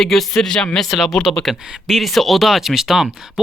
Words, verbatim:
göstereceğim. Mesela burada bakın. Birisi oda açmış, tamam. Bu